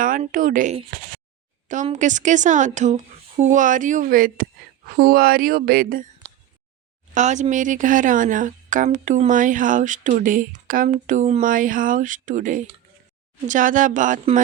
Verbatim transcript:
plan today? तुम किसके साथ हो? Who are you with? Who are you with? आज मेरे घर आना। Come to my house today. Come to my house today. ज़्यादा बात मत